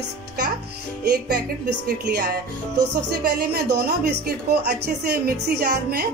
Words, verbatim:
का एक packet biscuit लिया है। तो सबसे पहले मैं दोनों बिस्किट को अच्छे से मिक्सी जार में